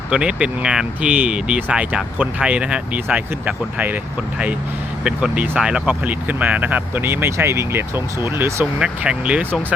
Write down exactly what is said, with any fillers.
ตัวนี้เป็นงานที่ดีไซน์จากคนไทยนะฮะดีไซน์ขึ้นจากคนไทยเลยคนไทยเป็นคนดีไซน์แล้วก็ผลิตขึ้นมานะครับตัวนี้ไม่ใช่วิงเลททรงศูนย์หรือทรงนักแข่งหรือทรง